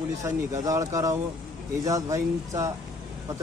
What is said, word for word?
पोलिसांनी गजाआड करावं, एजाज भाईंचा